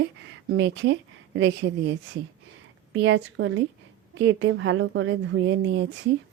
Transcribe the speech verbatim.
মেখে রেখে দিয়েছি। পেঁয়াজকলি কেটে ভালো করে ধুয়ে নিয়েছি।